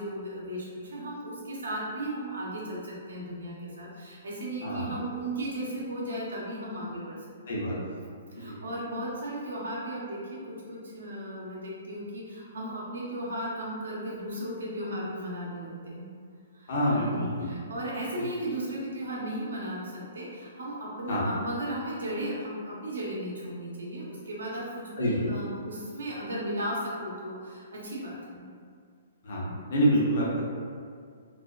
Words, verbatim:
व वेशभूषा हम उसके साथ भी हम आगे चल सकते हैं दुनिया के साथ। ऐसे नहीं कि हाँ, हम उनके जैसे हो जाए तभी हम आगे बढ़ सकते सही हैं। बात है। जी। और बहुत सारे त्योहार भी आप देखिए कुछ-कुछ अ, मैं देखती हूँ कि हम अपने त्योहार कम करके दूसरों के त्योहार भी मनाने लगते हैं। हाँ, है ना? बिल्कुल, बिल्कुल। और ऐसे नहीं है कि दूसरे के त्योहार नहीं मना सकते, हम अपने हाँ, अ, हाँ, मगर हमें जड़ें हम अपनी जड़ें नहीं छोड़नी चाहिए। उसके बाद आप कुछ सही भी बात है। अ, उसमें अगर मिला सको तो अच्छी बात है। हाँ, हाँ। नहीं, नहीं, बिल्कुल आपका